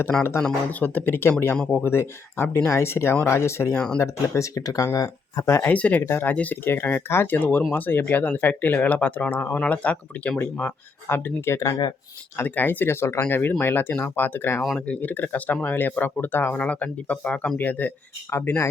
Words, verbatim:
அதனால தான் நம்ம வந்து சொத்தை பிரிக்க முடியாமல் போகுது அப்படின்னு ஐஸ்வர்யாவும் ராஜேஸ்வரியும் அந்த இடத்துல பேசிக்கிட்டு இருக்காங்க. அப்போ ஐஸ்வர்யா கிட்ட ராஜேஸ்வரி கேட்குறாங்க, கார்த்தி வந்து ஒரு மாதம் எப்படியாவது அந்த ஃபேக்ட்ரியில் வேலை பார்த்துருவானா, அவனால் தாக்கு பிடிக்க முடியுமா அப்படின்னு கேட்குறாங்க. அதுக்கு ஐஸ்வர்யா சொல்கிறாங்க, விடுமா எல்லாத்தையும் நான் பார்த்துக்கிறேன், அவனுக்கு இருக்கிற கஷ்டமான வேலையை அப்புறம் கொடுத்தா அவனால் கண்டிப்பாக பார்க்க முடியாது அப்படின்னு